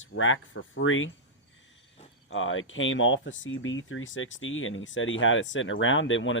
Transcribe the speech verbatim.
rack for free. Uh, it came off a C B three sixty, and he said he had it sitting around, didn't want to